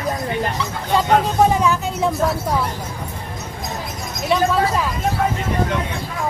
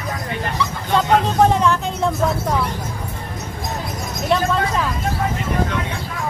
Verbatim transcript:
Sa puli po lalaki, ilang buwan to? Ilang buwan siya?